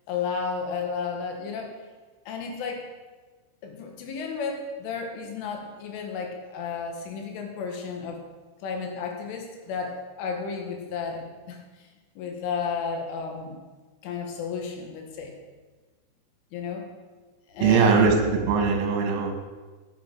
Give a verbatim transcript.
allow, allow, you know, and it's like, to begin with, there is not even like a significant portion of climate activists that agree with that, with that um, kind of solution, let's say, you know, Yeah, I and understand the point. I know, I know.